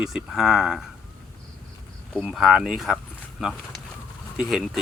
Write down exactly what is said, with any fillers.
ที่สิบห้ากุมภาพันธ์นี้ครับเนาะที่เห็น